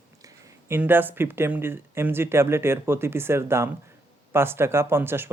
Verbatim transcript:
Indus fifty MG ট্যাবলেটের প্রতি পিসের দাম পাঁচ টাকা পঞ্চাশ